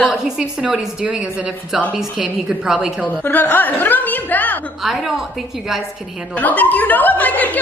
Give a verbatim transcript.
Well, he seems to know what he's doing, is, and if zombies came, he could probably kill them. What about us? What about me and Belle? I don't think you guys can handle it. I don't think you know if I could kill